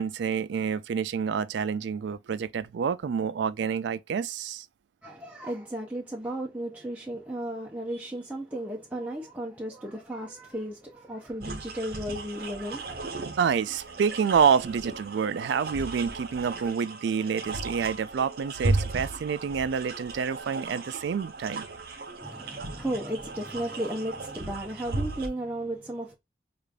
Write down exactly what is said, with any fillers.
say uh, finishing a challenging uh, project at work, more organic, I guess. Exactly, it's about nutrition, uh, nourishing something. It's a nice contrast to the fast-paced, often digital world we live in. Hi, speaking of digital world, have you been keeping up with the latest A I developments? It's fascinating and a little terrifying at the same time. Oh, it's definitely a mixed bag. I have been playing around with some of